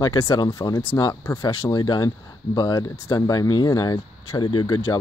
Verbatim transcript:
like I said on the phone, it's not professionally done, but it's done by me, and I try to do a good job